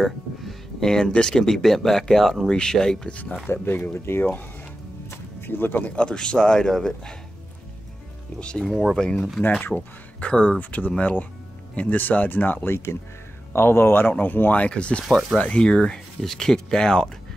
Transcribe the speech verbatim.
And this can be bent back out and reshaped. It's not that big of a deal. If you look on the other side of it, you'll see more of a natural curve to the metal. And this side's not leaking. Although I don't know why, because this part right here is kicked out.